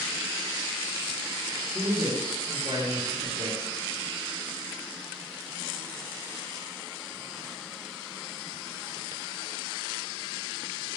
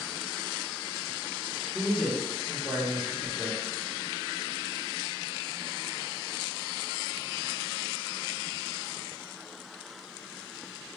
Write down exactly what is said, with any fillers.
Who's it? Okay.